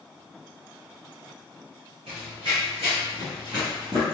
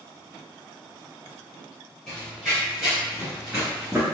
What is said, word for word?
(no speech)